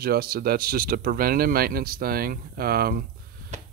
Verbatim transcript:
adjusted. That's just a preventative maintenance thing. Um,